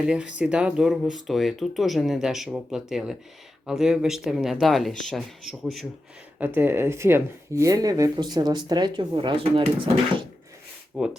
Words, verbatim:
Олег завжди дорого стоїть. Тут теж не дешево платили. Але вибачте мене, далі ще, що хочу. А те, фен Єлі випросила з третього разу на рецепт. От.